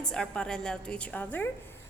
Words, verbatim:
are parallel to each other.